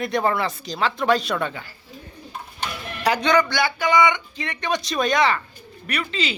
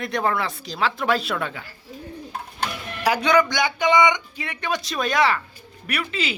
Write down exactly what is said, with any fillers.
নিতে পারবেন আজকে মাত্র বাইশশো টাকা। একজোড়া ব্ল্যাক কালার কি দেখতে পাচ্ছি ভাইয়া, বিউটি